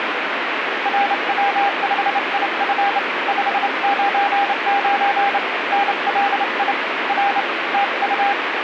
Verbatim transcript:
(no speech)